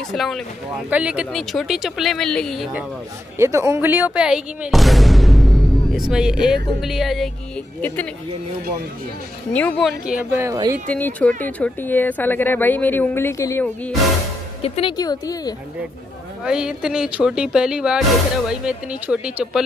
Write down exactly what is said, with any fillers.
अस्सलाम वालेकुम। कल ये कितनी छोटी चप्पलें मिल रही है क्या? ये तो उंगलियों पे आएगी मेरी। इसमें ये एक उंगली आ जाएगी। ये कितने ये न्यू बॉर्न की है। न्यू बॉर्न की है भाई, इतनी छोटी छोटी है, ऐसा लग रहा है भाई मेरी उंगली के लिए होगी। कितने की होती है ये भाई? इतनी छोटी, पहली बार देख रहा भाई मैं इतनी छोटी चप्पल।